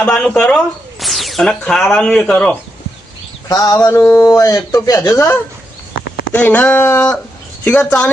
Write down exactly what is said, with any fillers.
ખાવાનું કરો અને ખાવાનું એ કરો. ખાવાનું એક તો પ્યાજ છે તે એના શિકાર ચા